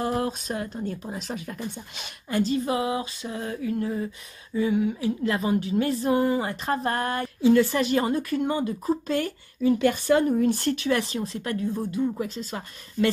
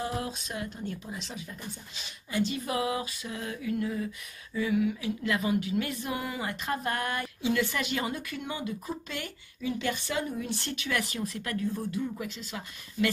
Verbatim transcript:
divorce, attendez, pour l'instant je vais faire comme ça, un divorce, une, une, une, la vente d'une maison, un travail. Il ne s'agit en aucunement de couper une personne ou une situation, c'est pas du vaudou ou quoi que ce soit, mais